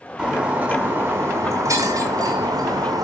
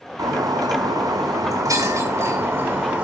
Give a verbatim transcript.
(no speech)